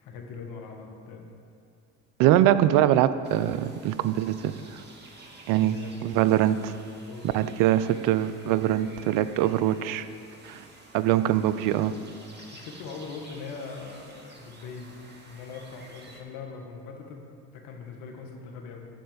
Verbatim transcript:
الحاجات اللي لازم العبها وبتاع. زمان بقى كنت بلعب ألعاب الكومبيتيتيف، يعني فالورانت. بعد كده سبت فالورانت، لعبت اوفر واتش. قبلهم كان ببجي. اه مشكلتي مع اوفر واتش ان هي بتبين ان انا ادخل على حاجات عشان لعبه كومبتيتيف، ده كان بالنسبه لي كونسيبت غبي قوي.